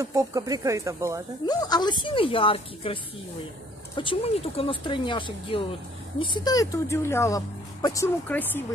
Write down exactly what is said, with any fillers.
Попка прикрыта была, да? Ну, а лосины яркие, красивые. Почему не только на стройняшек делают? Не всегда это удивляло. Почему красивые?